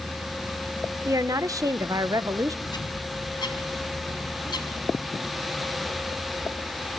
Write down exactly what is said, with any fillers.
We are not ashamed of our revolution.